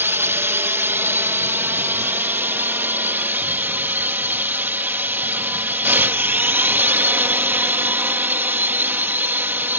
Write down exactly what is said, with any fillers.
(no speech)